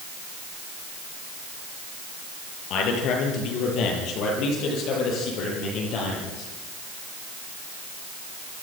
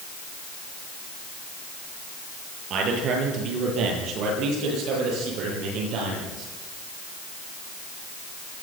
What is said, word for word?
I determined to be revenged, or at least to discover the secret of making diamonds.